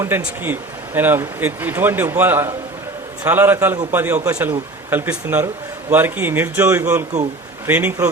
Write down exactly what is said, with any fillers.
అకౌంటెంట్స్కి ఆయన ఎటువంటి ఉపా చాలా రకాలుగా ఉపాధి అవకాశాలు కల్పిస్తున్నారు. వారికి నిరుద్యోగులకు ట్రైనింగ్ ప్రోగ్రామ్